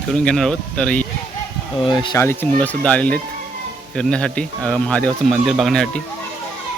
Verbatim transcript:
फिरून घेणार आहोत. तर ही शाळेची मुलंसुद्धा आलेली आहेत फिरण्यासाठी, महादेवाचं मंदिर बघण्यासाठी.